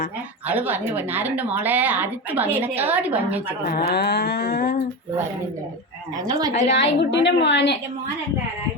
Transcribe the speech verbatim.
അവള് പറഞ്ഞു പൊന്നാരന്റെ മോളെ ആദ്യത്തെ ഭംഗിനെക്കാട്ടി ഭംഗി വെച്ചു. ഞങ്ങൾ രായ്കുട്ടിന്റെ മോനെ